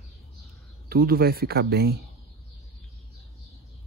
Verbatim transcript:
Tudo vai ficar bem.